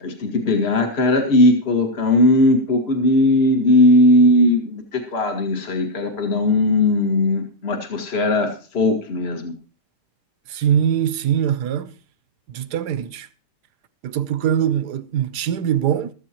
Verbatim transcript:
A gente tem que pegar, cara, e colocar um pouco de, de, de teclado nisso aí, cara, para dar um, uma atmosfera folk mesmo. Sim, sim, aham. Justamente. Eu tô procurando um, um timbre bom.